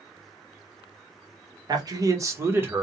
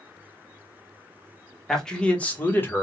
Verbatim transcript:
After he had saluted her